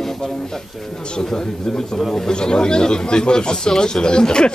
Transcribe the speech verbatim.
Gdyby to było bez awarii, no to do tej pory wszyscy strzelali.